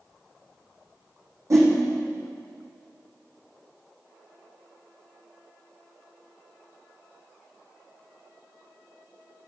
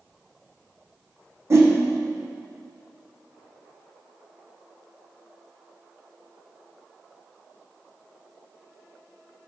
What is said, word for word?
(no speech)